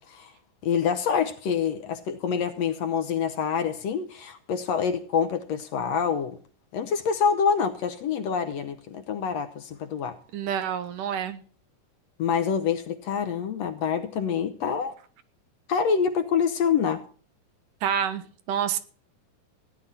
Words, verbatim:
E ele dá sorte, porque as pe- como ele é meio famosinho nessa área, assim, o pessoal, ele compra do pessoal. Eu não sei se o pessoal doa, não, porque eu acho que ninguém doaria, né? Porque não é tão barato assim pra doar. Não, não é. Mas eu vejo e falei, caramba, a Barbie também tá carinha pra colecionar. Tá. Nossa.